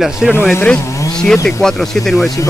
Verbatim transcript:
cero nueve tres, siete cuatro siete nueve cinco.